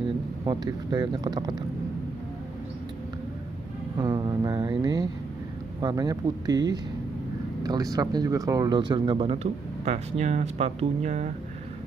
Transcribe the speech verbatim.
motif layarnya kotak-kotak. Nah ini warnanya putih, tali strapnya juga kalau dozer Gabbana tuh tasnya, sepatunya,